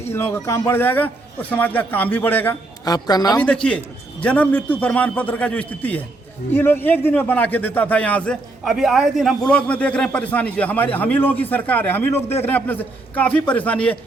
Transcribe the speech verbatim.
इन लोगों का काम बढ़ जाएगा और समाज का काम भी बढ़ेगा। आपका नाम? अभी देखिए जन्म मृत्यु प्रमाण पत्र का जो स्थिति है ये लोग एक दिन में बना के देता था यहाँ से। अभी आए दिन हम ब्लॉक में देख रहे हैं परेशानी जो हमारी हम ही लोगों की सरकार है, हम ही लोग देख रहे हैं अपने से काफ़ी परेशानी है।